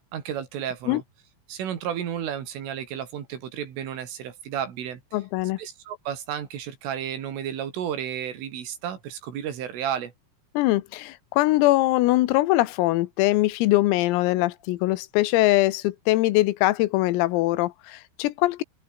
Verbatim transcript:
anche dal Mh. telefono. Se non trovi nulla è un segnale che la fonte potrebbe non essere affidabile. Va bene. Spesso basta anche cercare nome dell'autore e rivista per scoprire se è reale. Mh. Quando non trovo la fonte mi fido meno dell'articolo, specie su temi delicati come il lavoro. C'è qualche